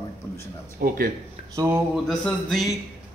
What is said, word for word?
pollution also. Okay, so this is the